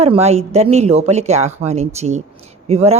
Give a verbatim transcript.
వర్మ ఇద్దరినీ లోపలికి ఆహ్వానించి వివరాలు